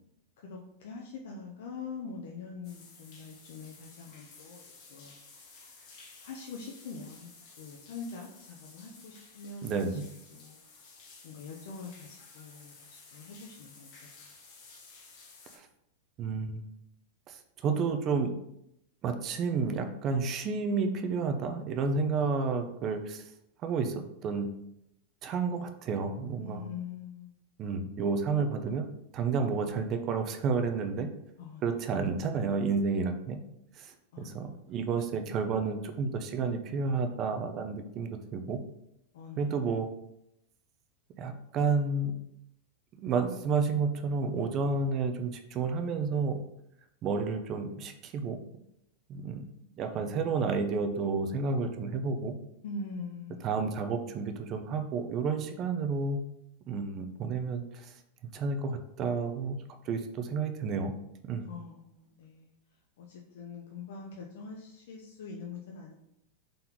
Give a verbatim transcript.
그렇게 하시다가 뭐 내년 봄날쯤에 다시 한번 또 이렇게 하시고 싶으면 그 성자 작업을 하시고 싶으면 네. 뭔가 열정을 가지고 해보시는 거죠. 음, 저도 좀 마침 약간 쉼이 필요하다 이런 생각을 하고 있었던 차인 것 같아요. 뭔가 음, 음, 요 상을 받으면 당장 뭐가 잘 될 거라고 생각을 했는데 어, 그렇지 않잖아요, 인생이란 게. 어, 그래서 이것의 결과는 조금 더 시간이 필요하다라는 느낌도 들고, 어, 네. 그래도 뭐 약간 말씀하신 것처럼 오전에 좀 집중을 하면서 머리를 좀 식히고, 음, 약간 새로운 아이디어도 생각을 좀 해보고, 음, 다음 작업 준비도 좀 하고, 이런 시간으로 음, 보내면 괜찮을 것 같다고 갑자기 또 생각이 드네요. 음, 어, 네. 어쨌든 금방 결정하실 수 있는 문제는 아니,